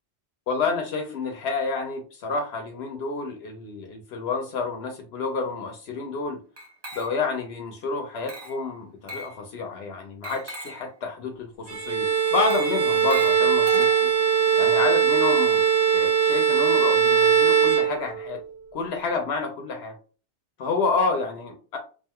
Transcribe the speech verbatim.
والله أنا شايف إن الحقيقة يعني بصراحة اليومين دول ال الinfluencer والناس الblogger والمؤثرين دول بقوا يعني بينشروا حياتهم بطريقة فظيعة يعني ما عادش في حتى حدود للخصوصية، بعض منهم برضه عشان ما اظلمش، يعني عدد منهم آآ شايف إن هم بقوا بينزّلوا كل حاجة عن حياتهم، كل حاجة بمعنى كل حاجة، فهو آه يعني